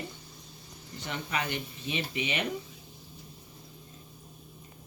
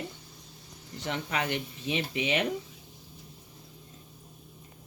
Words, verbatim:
J'en parais bien belle.